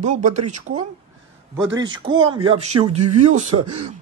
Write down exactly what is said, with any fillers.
Был бодрячком. Бодрячком. Я вообще удивился.